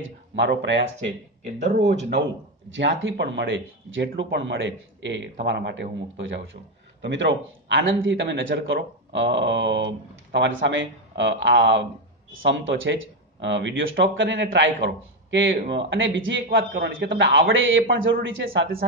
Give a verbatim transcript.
મારો પ્રયાસ છે કે દરરોજ નવું જ્યાંથી પણ મળે, જેટલું પણ મળે એ તમારા માટે હું મૂકતો જાઉં છું. તો મિત્રો, આનંદથી તમે નજર કરો. તમારી સામે આ સમ તો છે જ. વિડીયો સ્ટોપ કરીને ટ્રાય કરો કે, અને બીજી એક વાત કરવાની છે કે તમને આવડે એ પણ જરૂરી છે, સાથે સાથે